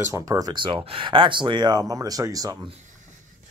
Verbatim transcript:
this one perfect. So actually, um, I'm going to show you something.